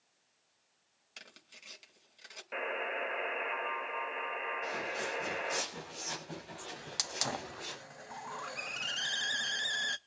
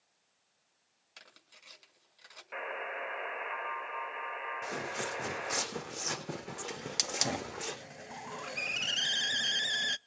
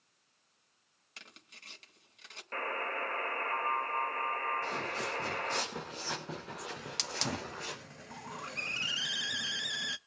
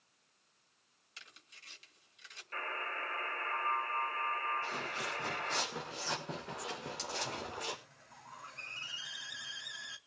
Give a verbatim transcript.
(no speech)